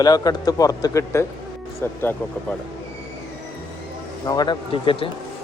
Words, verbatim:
വിലയൊക്കെ എടുത്ത് പുറത്തേക്ക് ഇട്ട് സെറ്റാക്കൊക്കെ പാടാം. നോക്കട്ടെ ടിക്കറ്റ്.